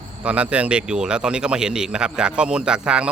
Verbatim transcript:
ตอนนั้นยังเด็กอยู่แล้วตอนนี้ก็มาเห็นอีกนะครับจากข้อมูลจากทาง